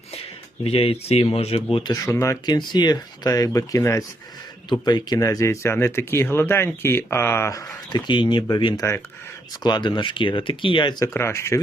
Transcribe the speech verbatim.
В яйці може бути, що на кінці, та якби кінець, тупий кінець яйця, не такий гладенький, а такий ніби він так як складена шкіра. Такі яйця краще.